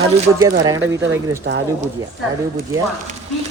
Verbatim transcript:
ആലു ഭുജിയ എന്ന് പറയാം. ഞങ്ങളുടെ വീട്ടിൽ ഭയങ്കര ഇഷ്ടം ആലു ഭുജിയ. ആലു ഭുജിയ